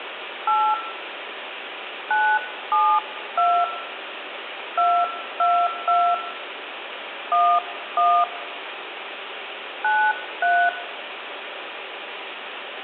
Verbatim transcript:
(no speech)